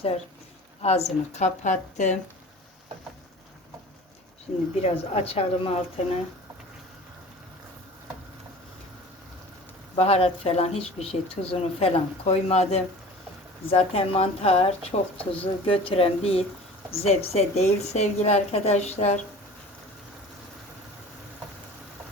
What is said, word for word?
Ağzını kapattım. Şimdi biraz açalım altını. Baharat falan hiçbir şey, tuzunu falan koymadım. Zaten mantar çok tuzu götüren bir sebze değil sevgili arkadaşlar.